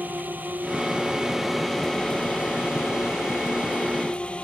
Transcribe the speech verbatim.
(no speech)